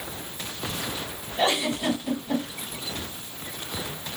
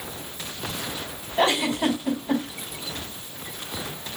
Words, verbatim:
(no speech)